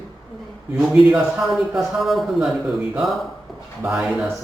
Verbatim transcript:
네. 요 길이가 사니까 사만큼 가니까 여기가 마이너스